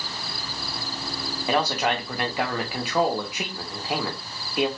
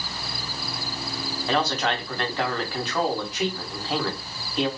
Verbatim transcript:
It also tried to prevent government control of treatment and payment. Feel